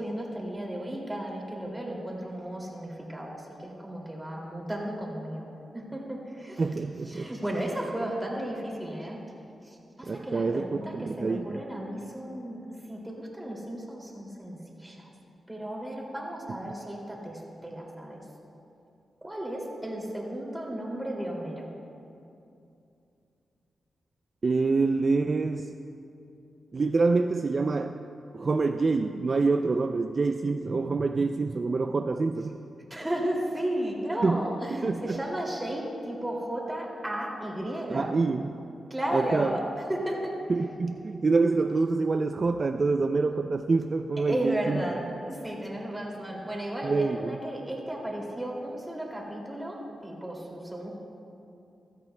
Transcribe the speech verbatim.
viendo hasta el día de hoy y cada vez que lo veo le encuentro un nuevo significado, así que es como que va mutando conmigo. Bueno, esa fue bastante difícil, ¿eh? Pasa que las preguntas que se me ocurren a mí son, si te gustan los Simpsons, son sencillas, pero a ver, vamos a ver si esta te, te la sabes. ¿Cuál es el segundo nombre de Homero? Él es, literalmente se llama Homer J, no hay otro nombre, es J Simpson, o Homer J Simpson, Homero J Simpson. Sí, no, se llama J tipo J A Y. A I. Claro. Sino que si lo traduces igual es J, entonces Homero J Simpson. Homer es J verdad, Simpson. Sí, tenés razón. Bueno, igual sí. Es verdad que este apareció un solo capítulo, tipo su segundo.